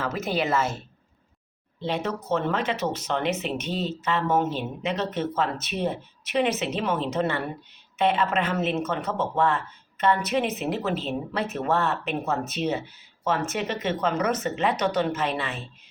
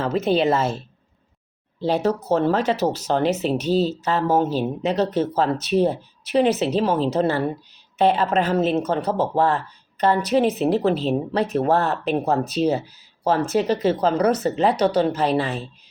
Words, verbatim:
มหาวิทยาลัยและทุกคนมักจะถูกสอนในสิ่งที่ตามองเห็นนั่นก็คือความเชื่อเชื่อในสิ่งที่มองเห็นเท่านั้นแต่อับราฮัมลินคอล์นเขาบอกว่าการเชื่อในสิ่งที่คุณเห็นไม่ถือว่าเป็นความเชื่อความเชื่อก็คือความรู้สึกและตัวตนภายใน